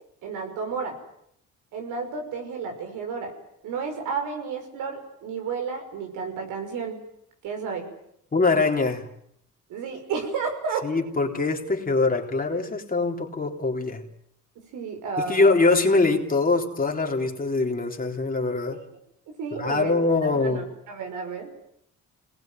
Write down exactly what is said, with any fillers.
En Alto Mora. En alto teje la tejedora. No es ave ni es flor, ni vuela ni canta canción. ¿Qué soy? Una araña. Sí. Sí, porque es tejedora, claro, esa estaba un poco obvia. Sí. Es que yo, yo sí me leí todos, todas las revistas de adivinanzas, ¿eh? La verdad. Sí, ok, está Claro. bueno. A ver, a ver.